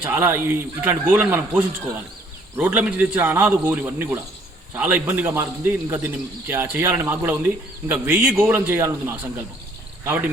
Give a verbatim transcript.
చాలా ఈ ఇట్లాంటి గోవులను మనం పోషించుకోవాలి. రోడ్ల నుంచి తెచ్చిన అనాథ గోవులు ఇవన్నీ కూడా చాలా ఇబ్బందిగా మారుతుంది. ఇంకా దీన్ని చేయాలని మాకు కూడా ఉంది. ఇంకా వెయ్యి గోవులను చేయాలని ఉంది మా సంకల్పం. కాబట్టి